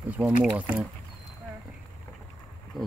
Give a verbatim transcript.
There's one more, I think.